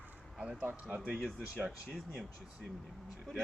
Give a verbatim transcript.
Але так. А ти їздиш як? шість днів чи сім днів? Чи